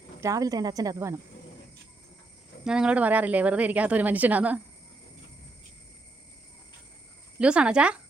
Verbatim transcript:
രാവിലത്തെ എൻ്റെ അച്ഛൻ്റെ അധ്വാനം. ഞാൻ നിങ്ങളോട് പറയാറില്ലേ വെറുതെ ഇരിക്കാത്ത ഒരു മനുഷ്യനാന്ന്. ലൂസാണോ ചാ?